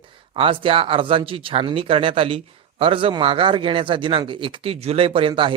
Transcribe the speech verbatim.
आज त्या अर्जांची छाननी करण्यात आली। अर्ज माघार घेण्याचा दिनांक एकतीस जुलैपर्यंत आहे।